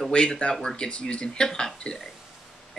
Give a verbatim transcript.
the way that that word gets used in hip-hop today.